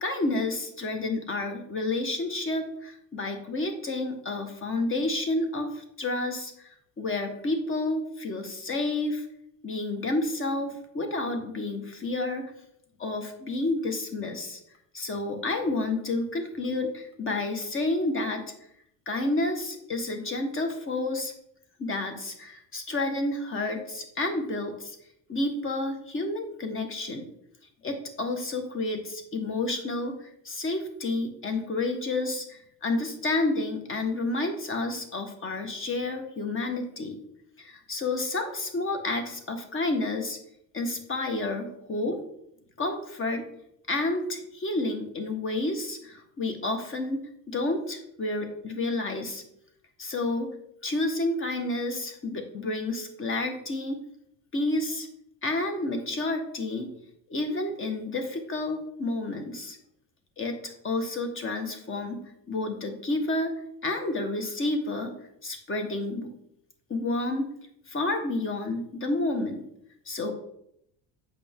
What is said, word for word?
Kindness strengthens our relationship by creating a foundation of trust where people feel safe being themselves without being fear of being dismissed. So I want to conclude by saying that kindness is a gentle force that strengthens hearts and builds deeper human connection. It also creates emotional safety, encourages understanding, and reminds us of our shared humanity. So, some small acts of kindness inspire hope, comfort, and healing in ways we often don't re- realize. So, choosing kindness b- brings clarity, peace, and maturity even in difficult moments. It also transforms both the giver and the receiver, spreading warmth far beyond the moment. So,